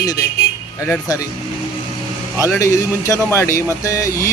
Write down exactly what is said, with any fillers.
ಇದೆ ಎರಡೆರಡು ಸಾರಿ ಆಲ್ರೆಡಿ ಇದು ಮುಂಚೆನೂ ಮಾಡಿ ಮತ್ತೆ ಈ